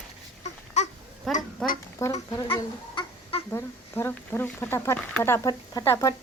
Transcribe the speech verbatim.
ભરો ભરો ભરો ભરો જલ્દી ભરો ભરો ભરો ફટાફટ ફટાફટ ફટાફટ